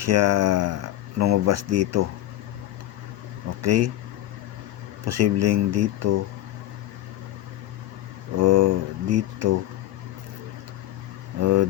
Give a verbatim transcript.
siya lumabas dito. Okay, posibleng dito o dito o